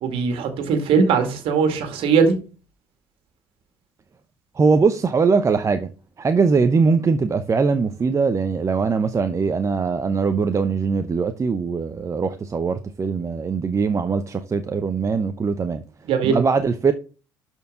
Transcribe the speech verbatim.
وبيحطوه في الفيلم على اساس ان هو الشخصيه دي. هو بص هقول لك على حاجه حاجه زي دي ممكن تبقى فعلا مفيده، لان لو انا مثلا ايه انا انا روبرت داوني جونيور دلوقتي ورحت صورت فيلم اند جيم وعملت شخصيه ايرون مان وكله تمام، ما جميل. بعد الفيلم